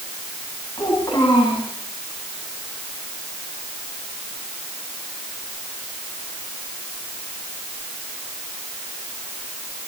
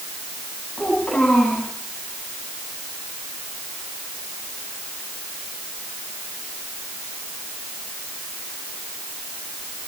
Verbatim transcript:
Super.